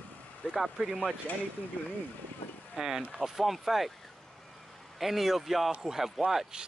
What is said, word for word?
They got pretty much anything you need. And a fun fact, any of y'all who have watched